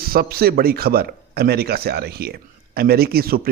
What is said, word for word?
सबसे बड़ी खबर अमेरिका से आ रही है। अमेरिकी सुप्रीम